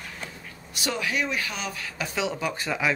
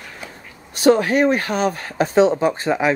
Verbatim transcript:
So here we have a filter box that I